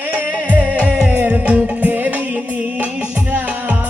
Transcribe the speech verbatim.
দুঃখেরই নিশা